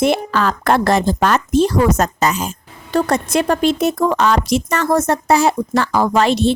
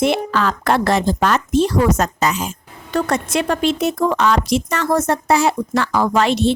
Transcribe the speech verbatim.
जिससे आपका गर्भपात भी हो सकता है। तो कच्चे पपीते को आप जितना हो सकता है उतना अवॉइड ही